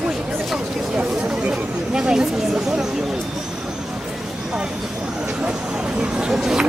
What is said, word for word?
Давайте.